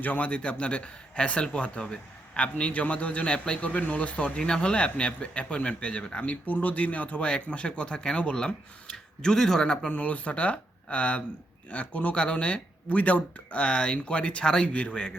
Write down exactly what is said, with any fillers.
জমা দিতে আপনার হ্যাসেল পোহাতে হবে। আপনি জমা দেওয়ার জন্য অ্যাপ্লাই করবেন, নোলস অরিজিনাল হলে আপনি অ্যাপয়েন্টমেন্ট পেয়ে যাবেন। আমি পনেরো দিন অথবা এক মাসের কথা কেন বললাম, যদি ধরেন আপনার নোলসটা কোনো কারণে উইদাউট ইনকোয়ারি ছাড়াই বের হয়ে গেছে,